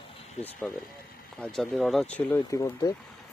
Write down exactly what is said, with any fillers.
Piece পাবেন। আর যাদের order ছিল ইতিমধ্যে